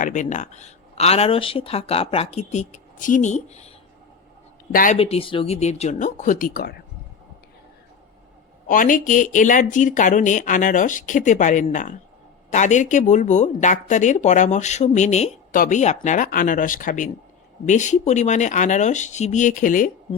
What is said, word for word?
পারবেন না। আনারসে থাকা প্রাকৃতিক চিনি ডায়াবেটিস রোগীদের জন্য ক্ষতিকর। অনেকে অ্যালার্জির কারণে আনারস খেতে পারেন না, তাদেরকে বলবো ডাক্তারের পরামর্শ মেনে তবেই আপনারা আনারস খাবেন। বেশি পরিমাণে আনারস চিবিয়ে খেলে